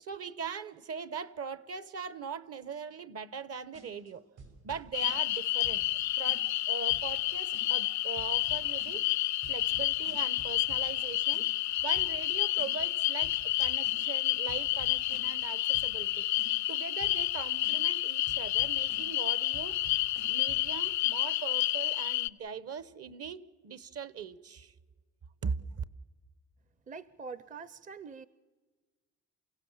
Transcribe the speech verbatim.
So we can say that broadcasts are not necessarily better than the radio, but they are different. Prod, uh, podcasts uh, uh, offer you the flexibility and personalization, while radio provides like connection, live connection, and accessibility. Together, they complement each other, making audio media more powerful and diverse in the digital age. Like podcasts and radio